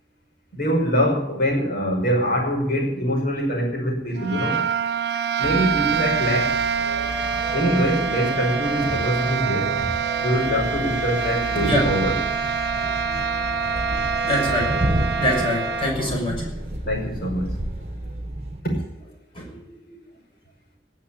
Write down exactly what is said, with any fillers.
They would love when uh, their art would get emotionally connected with people, you know. Many people that lack. Anyway, let's conclude this conversation here. We would love to discuss that going Yeah, forward. that's right. That's right. Thank you so much. Thank you so much.